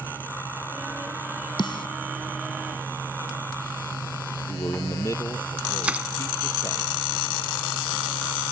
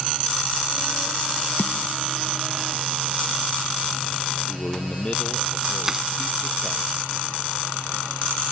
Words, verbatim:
We were in the middle of a piece of fight.